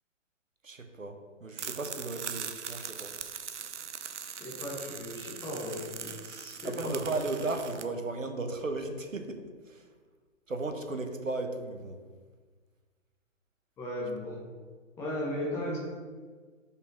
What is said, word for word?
Je sais pas. Je sais pas ce qu'ils auraient fait. Je sais pas. Et toi, je, je sais pas. Ouais. À part de pas aller au taf, je vois, je vois rien d'autre en vérité. Genre vraiment, tu te connectes pas et tout, mais bon. Ouais, bon. Ouais, mais quand même,